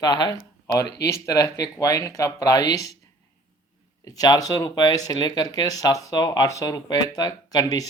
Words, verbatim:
सकता है। और इस तरह के कॉइन का प्राइस चार सौ रुपये से लेकर के सात सौ आठ सौ रुपये तक कंडीशन